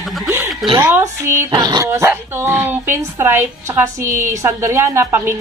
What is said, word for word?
Rosie, tapos itong pinstripe, tsaka si Sandriana, pamilya.